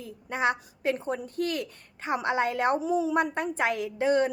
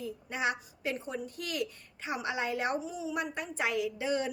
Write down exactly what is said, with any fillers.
นะคะเป็นคนที่ทำอะไรแล้วมุ่งมั่นตั้งใจเดิน